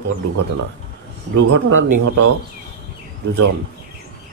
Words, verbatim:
পথ দুৰ্ঘটনা দুৰ্ঘটনাত নিহত দুজন